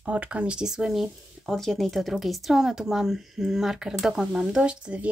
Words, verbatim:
oczka, ścisłymi od jednej do drugiej strony. Tu mam marker dokąd mam dojść, dwie